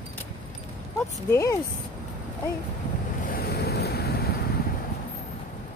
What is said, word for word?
What's this? Ay.